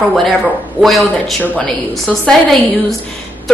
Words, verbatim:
or whatever oil that you're going to use. So say they used